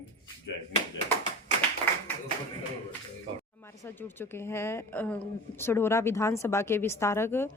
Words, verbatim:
हमारे साथ जुड़ चुके हैं सढौरा विधानसभा के विस्तारक